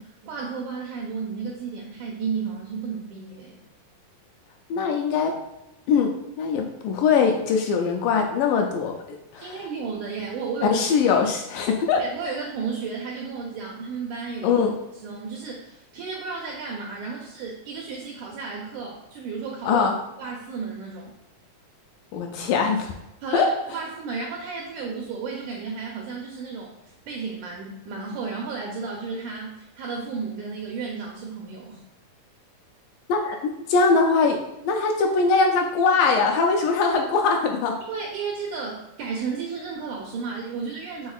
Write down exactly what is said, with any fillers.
挂科挂太多，你那个绩点太低，你好像是不能毕业。那应该，嗯，那也不会，就是有人挂那么多。应该有的耶，我我有。是有是。对，我有一个同学，他就跟我讲，他们班有一个生、嗯，就是天天不知道在干嘛，然后就是一个学期考下来的课，就比如说考了挂四门那种。我天。考了挂四门，然后他也特别无所谓，就感觉还好像就是那种背景蛮蛮厚，然后后来知道就是他他的父母跟那个院长是朋友。那这样的话，那他就不应该让他挂呀？他为什么让他挂呢？因为因为这个改成绩是任课老师嘛，我觉得院长